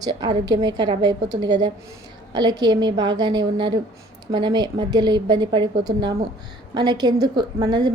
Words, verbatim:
ఆరోగ్యమే ఖరాబ్ అయిపోతుంది కదా. వాళ్ళకి ఏమీ బాగానే ఉన్నారు, మనమే మధ్యలో ఇబ్బంది పడిపోతున్నాము. మనకెందుకు మనది